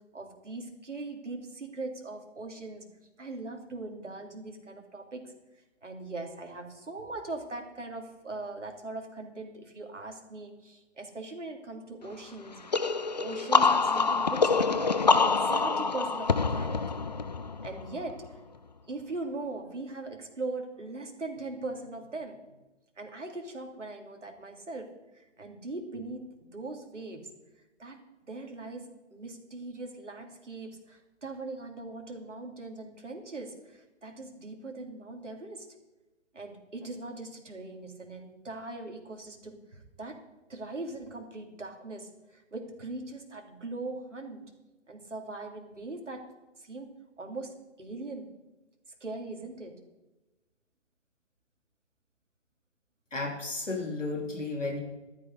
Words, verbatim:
of these scary deep secrets of oceans. I love to indulge in these kind of topics. And yes, I have so much of that kind of uh, that sort of content if you ask me, especially when it comes to oceans. Oceans are something which cover seventy percent of the planet. And yet, if you know, we have explored less than ten percent of them. And I get shocked when I know that myself. And deep beneath those waves, that there lies mysterious landscapes, towering underwater mountains and trenches that is deeper than Mount Everest. And it is not just a terrain, it's an entire ecosystem that thrives in complete darkness with creatures that glow, hunt, and survive in ways that seem almost alien. Scary, isn't it? Absolutely. When